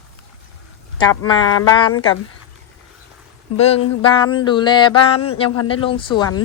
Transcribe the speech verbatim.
กลับมาบ้านกับเบิ่งบ้านดูแลบ้านยังพันได้ลงสวน